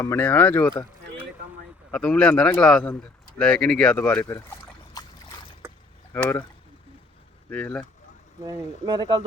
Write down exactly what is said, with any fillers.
ਸਾਹਮਣੇ ਹਨਾ ਜੋਤ ਆ ਤੂੰ ਲਿਆਂਦਾ ਨਾ ਗਲਾਸ ਅੰਦਰ ਲੈ ਕੇ ਨਹੀਂ ਗਿਆ ਦੁਬਾਰੇ ਫਿਰ ਹੋਰ ਦੇਖ ਲੈ ਮੇਰੇ ਕੱਲ